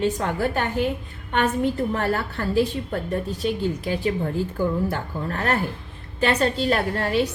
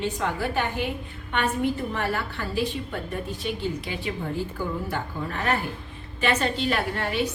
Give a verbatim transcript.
स्वागत आहे। आज मी तुम्हाला खानदेशी पद्धतीचे गिलक्याचे भरीत करून दाखवणार आहे। त्यासाठी लागणारे